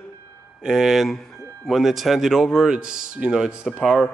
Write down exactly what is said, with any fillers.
and when it's handed over, it's, you know, it's the power